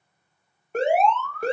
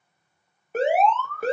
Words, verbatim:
(no speech)